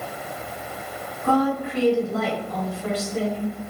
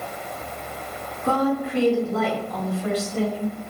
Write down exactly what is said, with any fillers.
God created light on the first day.